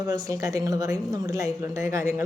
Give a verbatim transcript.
personal കാര്യങ്ങൾ പറയും, നമ്മുടെ ലൈഫിലുണ്ടായ കാര്യങ്ങൾ